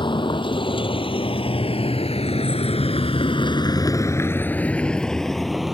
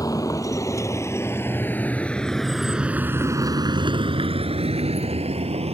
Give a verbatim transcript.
(no speech)